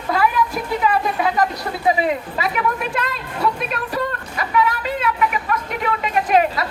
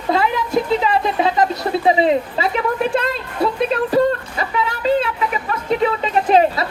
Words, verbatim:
Viral শিক্ষিকা আছেন ঢাকা বিশ্ববিদ্যালয়ে, তাকে বলতে চাই ঘুম থেকে উঠুন, আপনার আমি আপনাকে প্রস্টিটিউট ডেকেছে।